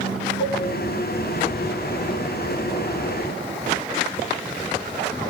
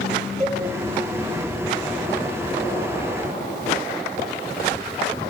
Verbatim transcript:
(no speech)